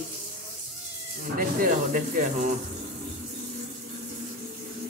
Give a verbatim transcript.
देखते रहो देखते रहो।